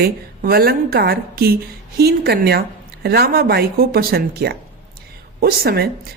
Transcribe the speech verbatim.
वलंकार की हीन कन्या रामाबाई को पसंद किया। उस समय